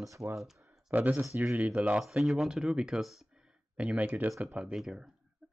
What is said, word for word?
as well. But this is usually the last thing you want to do, because then you make your Discord pile bigger.